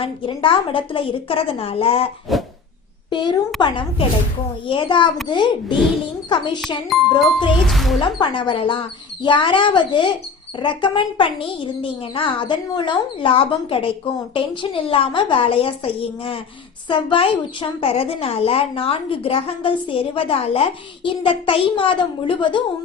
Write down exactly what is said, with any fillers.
இரண்டாம் இடத்துல இருக்கிறதுனால பெரும் பணம் கிடைக்கும். ஏதாவது டீலிங், கமிஷன், புரோக்கரேஜ் மூலம் பணம் வரலாம். யாராவது ரெக்கமெண்ட் பண்ணி இருந்தீங்கன்னா அதன் மூலம் லாபம் கிடைக்கும். டென்ஷன் இல்லாம வேலைய செய்யுங்க. செவ்வாய் உச்சம் பெறதுனால நான்கு கிரகங்கள் சேருவதால இந்த தை மாதம் முழுவதும்